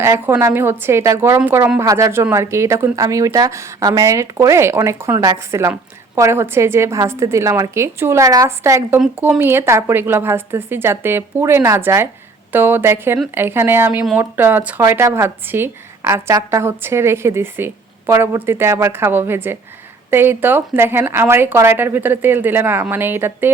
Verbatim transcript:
এখন আমি হচ্ছে এটা গরম গরম ভাজার জন্য আর কি, এটা আমি ওইটা ম্যারিনেট করে অনেকক্ষণ রাখছিলাম, পরে হচ্ছে যে ভাজতে দিলাম আর কি। চুলার আঁচটা একদম কমিয়ে তারপর এগুলো ভাজতেছি যাতে পুড়ে না যায়। তো দেখেন এখানে আমি মোট ছয়টা ভাজছি আর চারটা হচ্ছে রেখে দিছি, পরবর্তীতে আবার খাবো ভেজে। তো এই তো দেখেন আমার এই কড়াইটার ভিতরে তেল দিলে না মানে এটা তেল